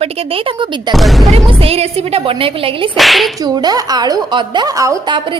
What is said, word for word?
ଟିକେ ଦେଇ ତାଙ୍କୁ ବିଦା କଲି। ମୁଁ ସେଇ ରେସିପିଟା ବନେଇବାକୁ ଲାଗିଲି। ସେଥିରେ ଚୁଡ଼ା, ଆଳୁ, ଅଦା ଆଉ ତାପରେ